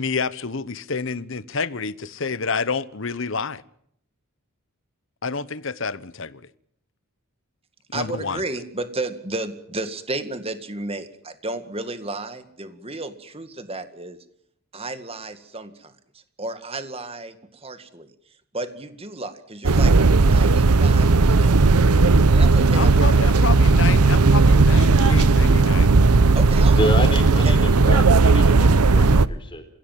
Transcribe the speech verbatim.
me absolutely staying in integrity to say that I don't really lie. I don't think that's out of integrity. Number I would one. agree, but the, the, the statement that you make, I don't really lie, the real truth of that is I lie sometimes, or I lie partially, but you do lie, because you're like, okay.